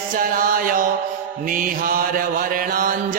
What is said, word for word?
निश्चलाय निहार वर्णाञ्जलिं